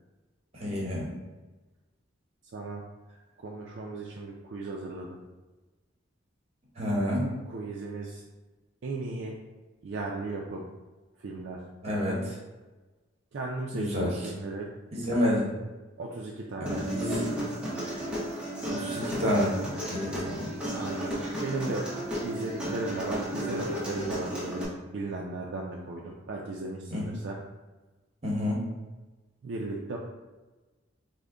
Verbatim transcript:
İyi. Sana konuşmamız için bir quiz hazırladım. Ha, Quizimiz en iyi yerli yapım filmler. evet. Kendim seçtim Güzel. filmleri. İzlemedim. otuz iki tane. otuz iki tane. Benim de izlediklerim de var. İzlediklerim de var. Bilinenlerden de koydum. Belki izlemişsindir sen. Hı hı. Birlikte